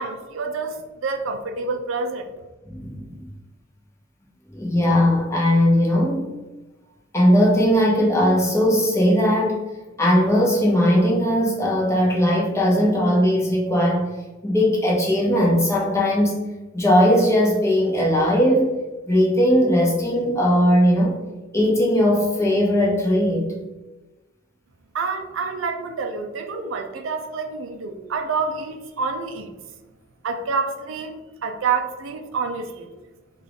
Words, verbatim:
You're just their comfortable present. Yeah, and you know, another thing I could also say that animals reminding us uh, that life doesn't always require big achievements. Sometimes joy is just being alive, breathing, resting, or you know, eating your favorite treat. And and let me tell you, they don't multitask like me do. A dog eats, only eats. A cat sleeps, a cat sleeps, only sleeps.